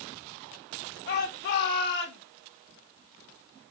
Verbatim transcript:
(no speech)